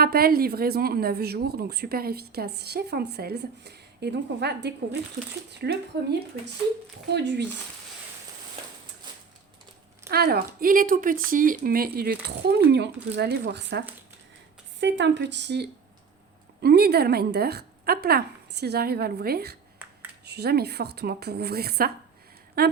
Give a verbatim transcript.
Rappel, livraison neuf jours, donc super efficace chez Fansels. Et donc on va découvrir tout de suite le premier petit produit. Alors, il est tout petit, mais il est trop mignon, vous allez voir ça. C'est un petit Needleminder. Hop là, si j'arrive à l'ouvrir. Je suis jamais forte moi pour ouvrir ça.